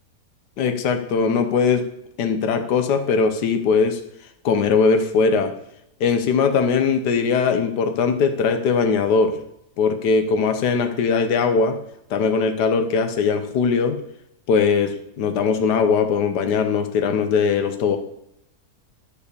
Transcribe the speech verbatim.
Exacto, no puedes entrar cosas, pero sí puedes comer o beber fuera. Encima también te diría importante, tráete bañador, porque como hacen actividades de agua, también con el calor que hace ya en julio, pues nos damos un agua, podemos bañarnos, tirarnos de los tobos.